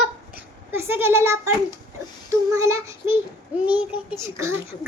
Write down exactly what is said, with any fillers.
कसं गेलेलं आपण तुम्हाला मी मी काय ते